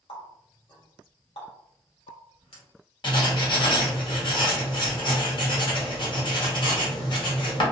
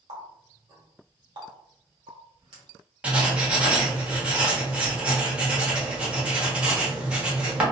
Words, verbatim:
(no speech)